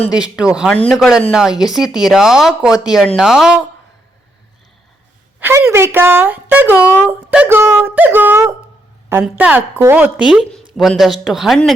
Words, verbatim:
ಒಂದಿಷ್ಟು ಹಣ್ಣುಗಳನ್ನು ಎಸಿತೀರಾ ಕೋತಿ ಅಣ್ಣ? ಹಣ್ಣು ಬೇಕಾ? ತಗೋ ತಗೋ ತಗೋ ಅಂತ ಕೋತಿ ಒಂದಷ್ಟು ಹಣ್ಣು